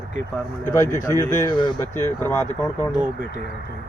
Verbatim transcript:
ਕੇ farm. ਤੇ ਭਾਈ ਜਗਸੀਰ ਦੇ ਬੱਚੇ ਪਰਿਵਾਰ 'ਚ ਕੌਣ ਕੌਣ? ਦੋ ਬੇਟੇ ਆ।